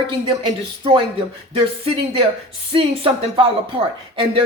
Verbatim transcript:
breaking them and destroying them. They're sitting there seeing something fall apart, and they're